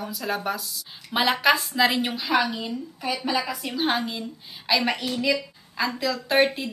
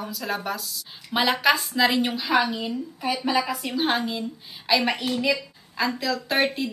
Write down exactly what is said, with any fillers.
sa labas. Malakas na rin yung hangin. Kahit malakas yung hangin, ay mainit until thirty